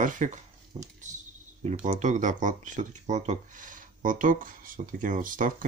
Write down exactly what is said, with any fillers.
шарфик или платок, да, плат, все-таки платок. Платок с вот такими вот вставками.